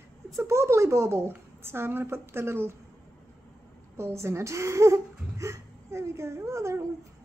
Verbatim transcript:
It's a bauble bauble. So I'm going to put the little balls in it. There we go. Oh, they're all